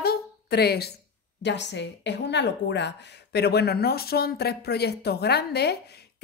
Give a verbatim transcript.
tres. Ya sé, es una locura, pero bueno, no son tres proyectos grandes